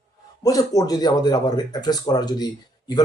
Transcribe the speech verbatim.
বলছে কোর্ট যদি আমাদের আবার অ্যাড্রেস করার যদি